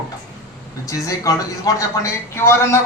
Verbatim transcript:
which is equal to, ఇది కూడా చెప్పండి, క్యూ ఆర్ అన్నా